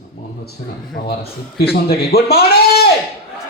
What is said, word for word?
মন হচ্ছে না, পাওয়ার পিছন থেকে গুড মর্নিং।